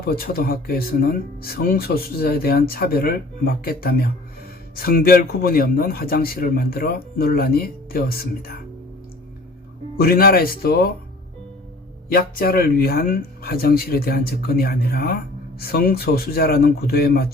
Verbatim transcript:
초등학교에서는 성소수자에 대한 차별을 막겠다며 성별 구분이 없는 화장실을 만들어 논란이 되었습니다. 우리나라에서도 약자를 위한 화장실에 대한 접근이 아니라 성소수자라는 구도에 맞춰